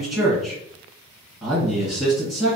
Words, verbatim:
Church. I'm the assistant secretary.